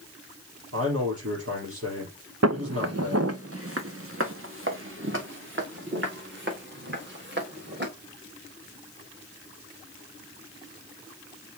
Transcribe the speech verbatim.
I know what you were trying to say. It is not bad.